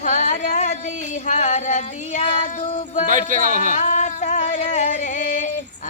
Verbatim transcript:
हरदी हरदिया दुबा तर रे